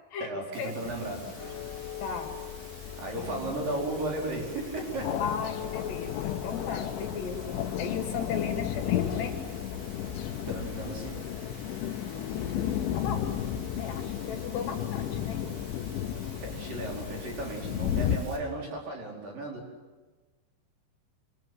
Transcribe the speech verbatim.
É, eu fiquei tentando lembrar. Tá. Aí eu falando da uva, eu lembrei. Ai, que beleza. Então tá, beleza. É isso, Santa Helena é chileno, né? Tá bom. É, acho que ajudou bastante, né? É, chileno, perfeitamente. Minha memória não está falhando, tá vendo?